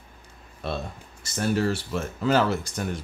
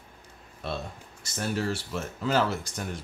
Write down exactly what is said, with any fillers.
uh, extenders, but I mean not really extenders,